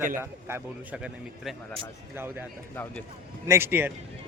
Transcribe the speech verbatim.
केला काय बोलू शकत नाही, मित्र आहे मला खास. जाऊ दे आता, जाऊ दे नेक्स्ट इयर.